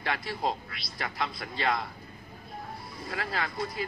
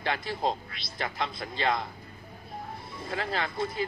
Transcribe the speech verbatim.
ด่านที่หกจัดทำสัญญาพนักงานผู้ที่